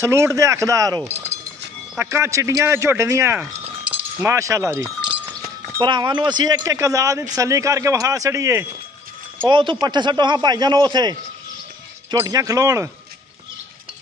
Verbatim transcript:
Salute दे हकदार हो। अक्कां चिट्टियां ते झुट दियां माशाअल्लाह जी। भरावां नूं असीं एक एक आजाद दी तसल्ली करके वहा छड़ीए। ओ तू पट्ठे सट्टो हाँ भाई जान, उथे झोटियां खलोण।